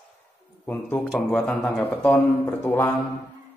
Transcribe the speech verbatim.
untuk pembuatan tangga beton bertulang